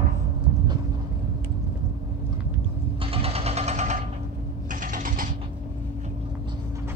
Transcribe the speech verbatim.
(no speech)